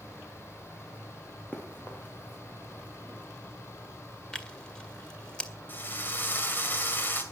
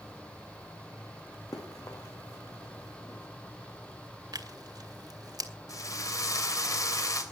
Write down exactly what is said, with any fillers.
(no speech)